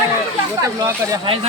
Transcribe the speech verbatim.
ଗୋଟେ ବ୍ଲଗ କରିବା